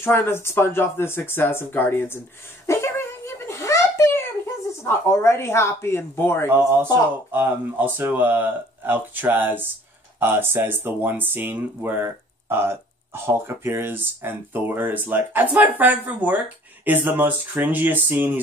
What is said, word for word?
trying to sponge off the success of Guardians and make everything even happier because it's not already happy and boring. Uh, also, um, also, uh, Alcatraz uh, says the one scene where uh, Hulk appears and Thor is like, "That's my friend from work," is the most cringiest scene he's